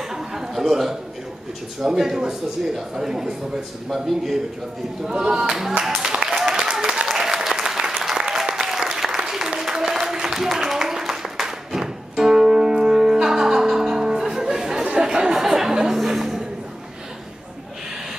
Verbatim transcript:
Allora, eccezionalmente questa sera faremo questo pezzo di Marvin Gaye perché l'ha detto. Wow.